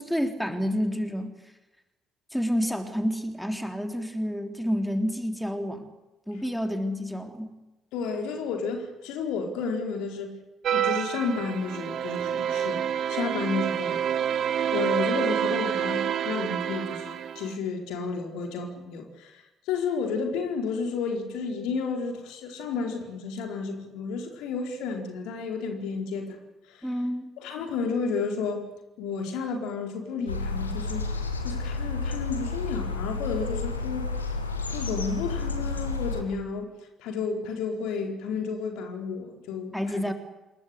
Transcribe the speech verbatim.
最烦的就是这种，就这种小团体啊啥的，就是这种人际交往，不必要的人际交往。对，就是我觉得，其实我个人认为的是，你就是上班的时候就是同事，下班的时候，呃，如果说合得来，那我们可以就是继续交流或者交朋友。但是我觉得并不是说一就是一定要是上班是同事，下班是朋友，就是可以有选择的，大家有点边界感。嗯。他们可能就会觉得说，我下了班儿就不理他们，就是就是看看他们不顺眼儿，或者就是不不融入他们，或者怎么样，然后他就他就会他们就会把我就排挤在